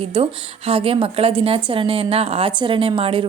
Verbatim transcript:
ಇದ್ದು ಹಾಗೆ ಮಕ್ಕಳ ದಿನಾಚರಣೆಯನ್ನು ಆಚರಣೆ ಮಾಡಿರುವ